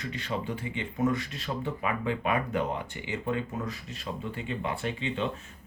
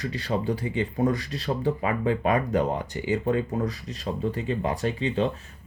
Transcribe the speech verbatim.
পনেরোশোটি শব্দ থেকে পনেরোশোটি শব্দ পার্ট বাই পার্ট দেওয়া আছে। এরপরে পনেরোশোটি শব্দ থেকে বাছাইকৃত